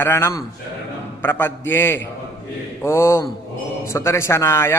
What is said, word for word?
शरणं प्रपद्ये ओम सुदर्शनाय